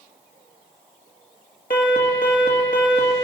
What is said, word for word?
(no speech)